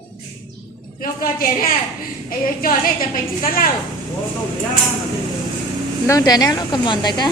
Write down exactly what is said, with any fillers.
nó có trẻ nè, cho nênจะไปกินเหล้า Đông trẻ nè nó còn mòn tại cái